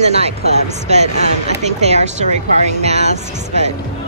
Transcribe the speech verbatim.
the nightclubs, but um, I think they are still requiring masks, but